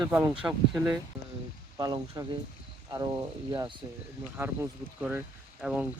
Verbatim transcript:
পালং শাক খেলে পালং শাকে আরও ইয়ে আছে, হাড় মজবুত করে এবং